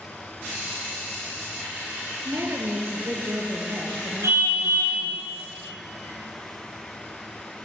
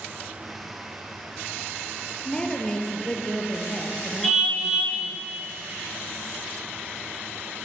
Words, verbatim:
Never makes a good go-to head, but not